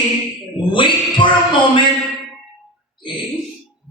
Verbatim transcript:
Wait for a moment. Okay?